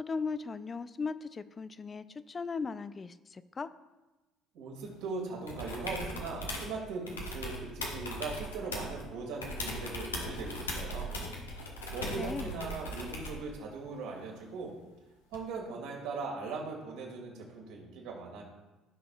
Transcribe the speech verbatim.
소독물 전용 스마트 제품 중에 추천할 만한 게 있을까? 온습도 자동 관리 하우스나 스마트 피치 지키기가 실제로 많은 보호자 중심으로 준비되고 있어요. 먹이 그래. 상태나 물 부족을 자동으로 알려주고 환경 변화에 따라 알람을 보내주는 제품도 인기가 많아요.